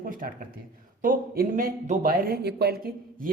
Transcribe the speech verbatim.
को स्टार्ट करते हैं। तो इनमें दो वायर हैं एक कॉइल के, ये